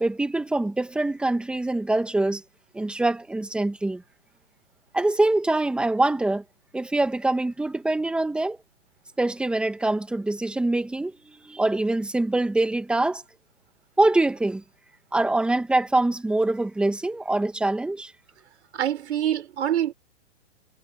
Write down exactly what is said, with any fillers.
where people from different countries and cultures interact instantly. At the same time, I wonder if we are becoming too dependent on them, especially when it comes to decision making or even simple daily tasks. What do you think? Are online platforms more of a blessing or a challenge? I feel online